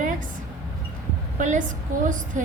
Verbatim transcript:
x plus cos